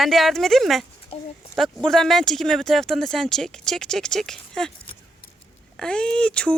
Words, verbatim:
Ben de yardım edeyim mi? Evet. Bak buradan ben çekeyim, öbür taraftan da sen çek. Çek çek çek. Heh. Ay çok